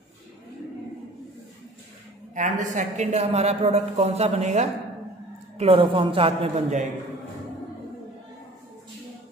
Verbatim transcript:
And second हमारा product कौन सा बनेगा, क्लोरोफॉर्म साथ में बन जाएगी।